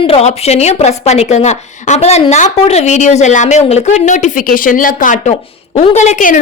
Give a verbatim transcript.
ஆப்ஷனையும் press பண்ணிக்கோங்க. அப்பதான் நான் போடுற வீடியோஸ் எல்லாமே உங்களுக்கு நோட்டிபிகேஷன்ல காட்டும். உங்களுக்கு